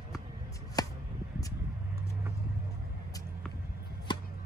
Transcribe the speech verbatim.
(no speech)